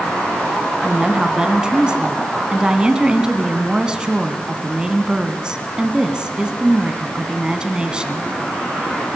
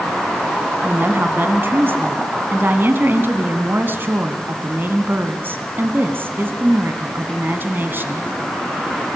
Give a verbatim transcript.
I know how better trees look, and I enter into the amorous joy of the mating birds, and this is the miracle of imagination.